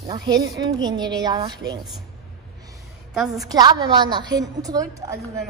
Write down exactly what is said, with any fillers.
Nach hinten gehen die Räder nach links. Das ist klar, wenn man nach hinten drückt, also wenn man